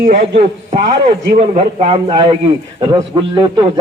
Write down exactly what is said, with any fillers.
है जो सारे जीवन भर काम आएगी। रसगुल्ले तो